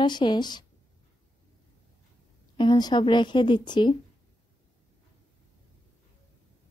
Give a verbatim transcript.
শেষ, এখন সব রেখে দিচ্ছি।